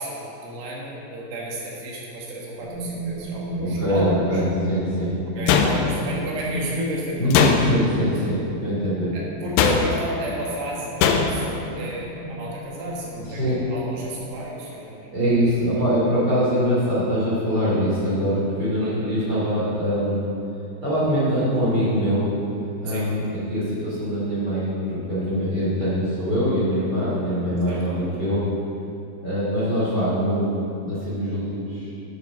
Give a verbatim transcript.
no ano, eh, deve ser visto umas três ou quatro ou cinco vezes em alguns Ok, ok, jogos, sim, sim. ok? Mas também nunca metem os jogadores dentro do Uhum, sim, estádio. sim, sim, estou a entender. Eh, porque então é uma fase que as pessoas é a malta casar-se, ainda tem Sim, alguns que são pais e é isso. Opá, eu por acaso é engraçado, estás a falar disso agora, porque eu ainda no outro dia estava, hum, estava a comentar com um amigo meu, sim, hum, aqui a situação da minha mãe, porque a minha mãe, eu tenho, sou eu e a minha irmã, a minha irmã é mais certo, nova que eu, ah, mas nós vá, no, assim nos últimos